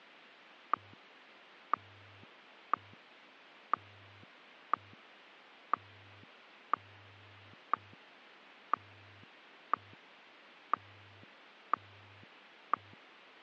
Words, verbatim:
(no speech)